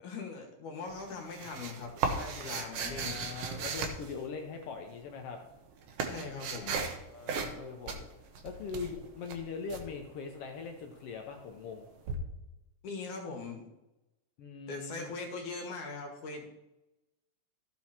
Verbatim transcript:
เออ ผมว่าเขาทำไม่ทันครับถ้ากีฬามันเร่งก็คือสตูดิโอเร่งให้ปล่อยอย่างนี้ใช่ไหมครับใช่ครับผมเออผมก็คือมันมีเนื้อเรื่องมีเควสอะไรให้เล่นจนเคลียร์ป่ะผมงงมีครับผมแต่ไซด์เควสก็เยอะมากนะครับเควส